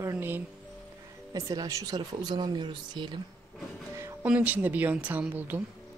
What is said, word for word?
Örneğin mesela şu tarafa uzanamıyoruz diyelim. Onun için de bir yöntem buldum.